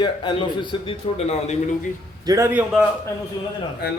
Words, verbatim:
NOC ਸਿੱਧੀ ਤੁਹਾਡੇ ਨਾਮ ਦੀ ਮਿਲੂਗੀ, ਜਿਹੜਾ ਵੀ ਆਉਂਦਾ ਐਨਓਸੀ ਉਹਨਾਂ ਦੇ ਨਾਲ।